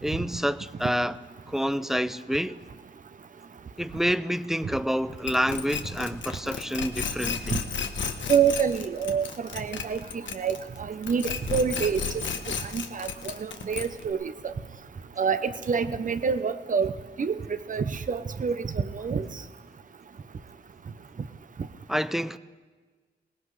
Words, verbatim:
in such a concise way. It made me think about language and perception differently. Totally. Uh, sometimes I feel like I need a whole day just to unpack one of their stories. Uh, it's like a mental workout. Do you prefer short stories or novels? I think